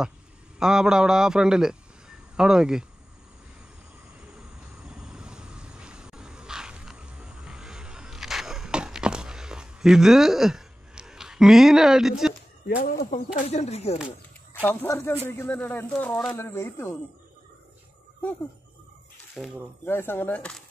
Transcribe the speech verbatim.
ആ അവിടെ അവിടെ ആ ഫ്രണ്ടിൽ അവിടെ നോക്കി. ഇത് മീനടിച്ച് ഇയാളോട് സംസാരിച്ചോണ്ടിരിക്കുകയായിരുന്നു. സംസാരിച്ചോണ്ടിരിക്കുന്നതിനിടെ എന്തോ റോഡല്ലൊരു വെയിറ്റ് തോന്നി. അങ്ങനെ